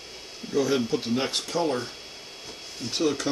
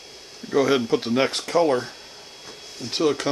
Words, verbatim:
Go ahead and put the next color until it comes